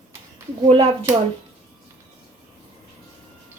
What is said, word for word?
গোলাপ জল,